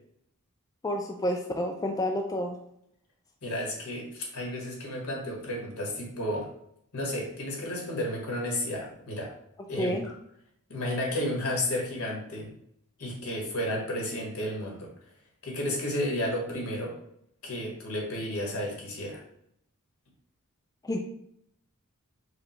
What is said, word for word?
Por supuesto, cuéntalo todo. Mira, es que hay veces que me planteo preguntas tipo, no sé, tienes que responderme con honestidad. Mira, Ok, em, imagina que hay un hámster gigante y que fuera el presidente del mundo. ¿Qué crees que sería lo primero que tú le pedirías a él que hiciera?